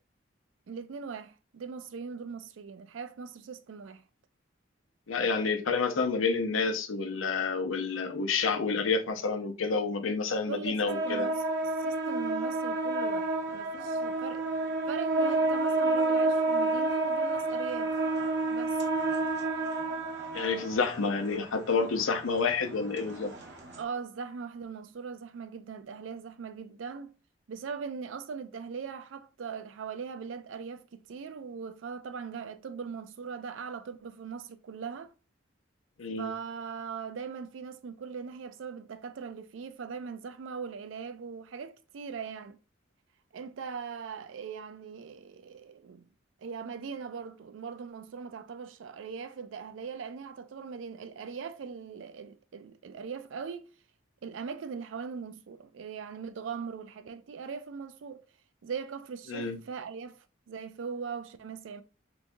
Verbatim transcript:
الاتنين واحد، دول مصريين ودول مصريين، الحياة في مصر سيستم واحد. لا يعني الفرق مثلا ما بين الناس وال... وال... والشعب والأرياف مثلا وكده، وما بين مثلا كل مدينة فعلا وكده. الس- السيستم المصري كله واحد، مفيش فرق. فرق ان انت مثلا راجل عايش في مدينة ودول ناس ارياف بس. يعني في الزحمة، يعني حتى برضه الزحمة واحد ولا إيه بالظبط؟ اه الزحمة واحد، المنصورة زحمة جدا، الدهلية زحمة جدا، بسبب ان اصلا الدهلية حط حواليها بلاد ارياف كتير، وطبعا طب المنصورة ده اعلى طب في مصر كلها. مم. فدايما في ناس من كل ناحية بسبب الدكاترة اللي فيه، فدايما زحمة والعلاج وحاجات كتيرة يعني. انت يعني هي مدينة برضو برضو المنصورة ما تعتبرش أرياف الدقهلية، لأنها تعتبر مدينة. الأرياف ال... ال... ال... الأرياف قوي الأماكن اللي حوالين المنصورة، يعني متغمر والحاجات دي أرياف المنصورة، زي كفر الشيخ مم. فيها أرياف زي فوة وشماسي.